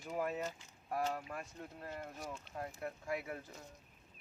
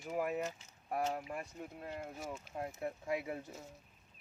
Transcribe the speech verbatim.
જો અહીંયા આ માછલું તમને જો ખાઈ ખાઈ ગયેલ